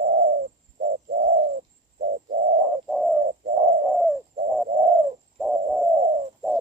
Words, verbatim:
(no speech)